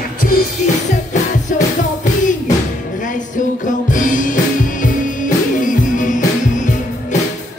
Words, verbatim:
Tout ce qui se passe au camping reste au camping.